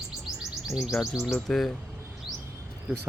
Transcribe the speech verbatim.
এই গাছগুলোতে একটু